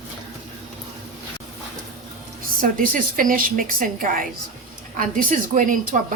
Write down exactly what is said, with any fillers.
So this is finished mixing, guys, and this is going into a